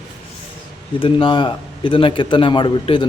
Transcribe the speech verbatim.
ಇದನ್ನು ಇದನ್ನು ಕೆತ್ತನೆ ಮಾಡಿಬಿಟ್ಟು ಇದನ್ನು